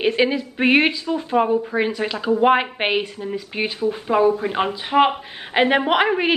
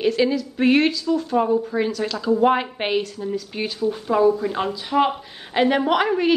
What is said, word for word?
It's in this beautiful floral print, so it's like a white base and then this beautiful floral print on top. And then what I really